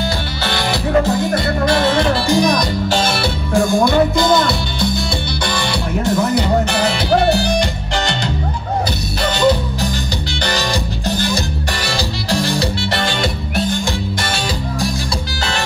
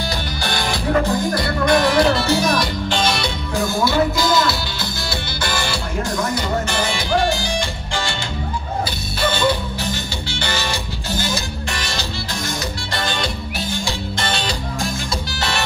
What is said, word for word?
Pero mañana que me voy a volver a la tina. Pero como no hay tina, ahí en el baño me voy a entrar.